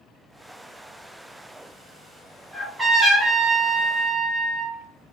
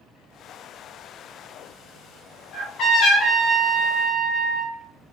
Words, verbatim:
(no speech)